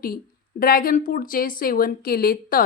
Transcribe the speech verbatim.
dragon फ्रूटचे सेवन केले तर